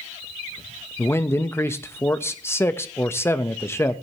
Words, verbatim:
The wind increased to force six or seven at the ship.